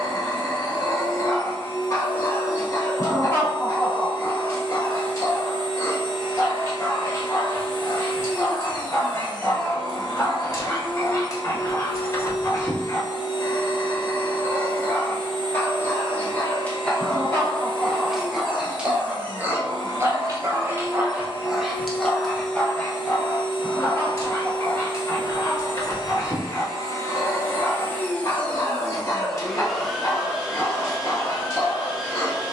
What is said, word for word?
(no speech)